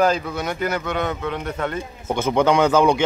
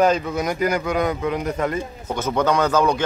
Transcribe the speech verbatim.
Y porque no tiene por, por dónde salir. Porque supuestamente está bloqueado.